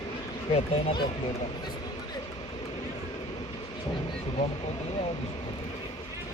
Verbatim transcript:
खेळता येणार त्या प्लेअरला शुभम को दिए और